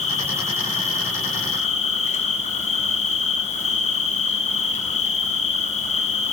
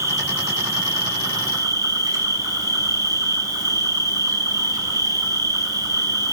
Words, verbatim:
(no speech)